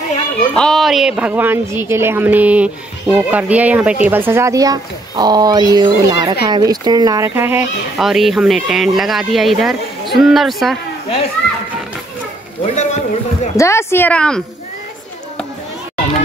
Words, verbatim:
और ये भगवान जी के लिए हमने वो कर दिया, यहाँ पे टेबल सजा दिया और ये वो ला रखा है, स्टैंड ला रखा है और ये हमने टेंट लगा दिया इधर सुंदर सा। जय सिया राम।